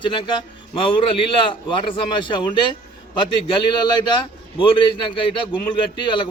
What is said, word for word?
వచ్చినాక మా ఊర్లో నీళ్ళ వాటర్ సమస్య ఉండే ప్రతి గల్లీలలో ఇట బోర్లు వేసినాక ఇట గుమ్ములు కట్టి వాళ్ళకి